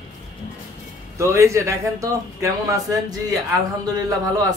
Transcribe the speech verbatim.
তো এই যে দেখেন তো কেমন আছেন? জি আলহামদুলিল্লাহ ভালো আছি।